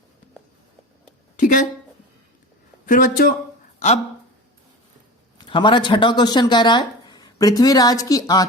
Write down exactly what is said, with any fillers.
ठीक है। फिर बच्चों अब हमारा छठा क्वेश्चन कह रहा है पृथ्वीराज की आंखें